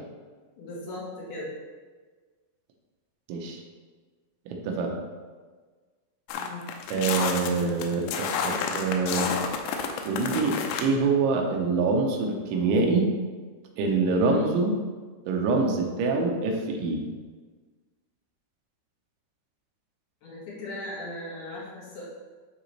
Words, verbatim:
بالضبط كده. ماشي، اتفقنا. إمم. آآ قولي لي إيه هو العنصر الكيميائي اللي رمزه الرمز بتاعه Fe؟ على فكرة أنا عارفة السؤ